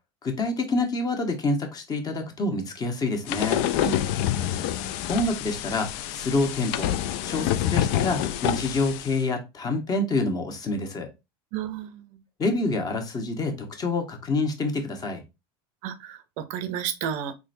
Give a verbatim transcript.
具体的なキーワードで検索していただくと見つけやすいですね。音楽でしたらスローテンポ、小説でしたら日常系や短編というのもおすすめです。ああ。レビューやあらすじで特徴を確認してみてください。あ、わかりました。